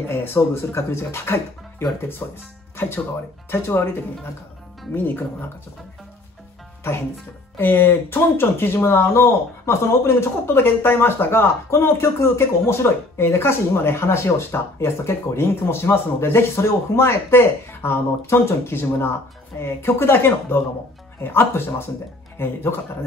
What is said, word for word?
えー、遭遇する確率が高いと言われているそうです。体調が悪い。体調が悪い時になんか見に行くのもなんかちょっとね、大変ですけど。えー、ちょんちょんきじむなの、まあそのオープニングちょこっとだけ歌いましたが、この曲結構面白い。えー、で、歌詞今ね、話をしたやつと結構リンクもしますので、ぜひそれを踏まえて、あの、ちょんちょんきじむな、えー、曲だけの動画も、えー、アップしてますんで、えー、よかったらね、